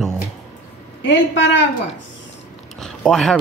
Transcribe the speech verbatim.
No. El paraguas. Oh, I have